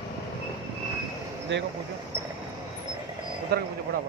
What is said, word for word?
देखो पूछो उधर के पूछो बड़ा